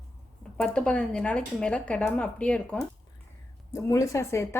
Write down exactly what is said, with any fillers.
பத்து பதினஞ்சு நாளைக்கு மேலே கெடாமல் அப்படியே இருக்கும். முழுசாக சேர்த்தா